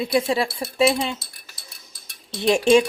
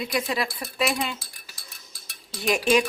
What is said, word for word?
तरीके से रख सकते हैं। ये एक